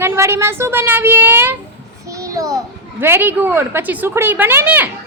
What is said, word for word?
આંગણવાડીમાં શું બનાવીએ? શીરો. Very good. પછી સુખડી બને ને?